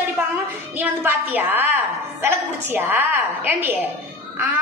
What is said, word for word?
அடிப்பாங்க. நீ வந்து பாத்தியா? விளக்கு பிடிச்சியா? ஏண்டி